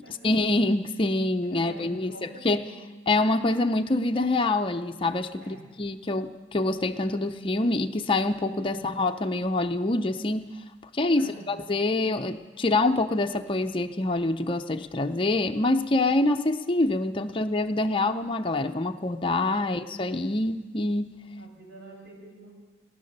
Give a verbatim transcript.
Sim, sim, é bem isso. É porque é uma coisa muito vida real ali, sabe? Acho que por isso que, que eu, que eu gostei tanto do filme e que sai um pouco dessa rota meio Hollywood, assim. Porque é isso, trazer, tirar um pouco dessa poesia que Hollywood gosta de trazer, mas que é inacessível. Então, trazer a vida real, vamos lá, galera, vamos acordar, é isso aí. E